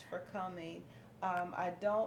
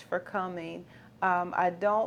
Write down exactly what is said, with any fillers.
for coming. Um, I don't